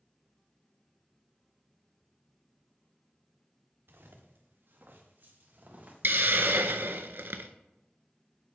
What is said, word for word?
(no speech)